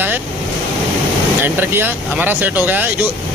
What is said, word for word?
है, एंटर किया, हमारा सेट हो गया है। जो